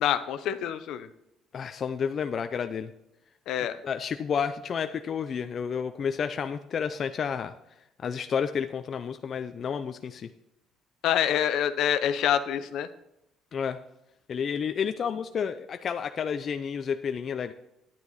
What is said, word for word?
Ah, com certeza absoluta. Ah, só não devo lembrar que era dele. É, Ah, Chico Buarque tinha uma época que eu ouvia. Eu, eu comecei a achar muito interessante a, as histórias que ele conta na música, mas não a música em si. ah, é, é, é- é chato isso, né? É. Ele, ele, ele tem uma música, aquela, aquela Geninho Zeppelin, ela é